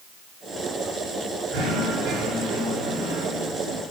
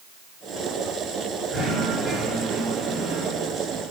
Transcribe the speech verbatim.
(no speech)